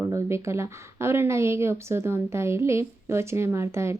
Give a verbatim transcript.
ಹೋಗ್ಬೇಕಲ್ಲ, ಅವರನ್ನು ಹೇಗೆ ಒಪ್ಪಿಸೋದು ಅಂತ ಇಲ್ಲಿ ಯೋಚನೆ ಮಾಡ್ತಾ ಇರ್ತಾರೆ.